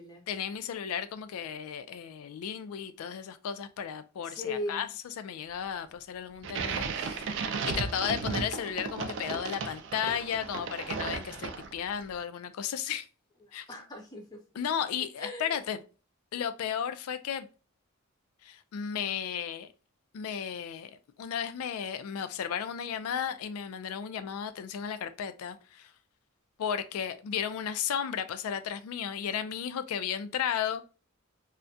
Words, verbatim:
Tenía en mi celular como que eh, Lingui y todas esas cosas para por si Sí, acaso se me llegaba a pasar algún tema. Y trataba de poner el celular como que pegado a la pantalla, como para que no vean que estoy tipeando o alguna cosa así. ay, no. No, y espérate, lo peor fue que me, me, una vez me, me observaron una llamada y me mandaron un llamado de atención a la carpeta porque vieron una sombra pasar atrás mío y era mi hijo que había entrado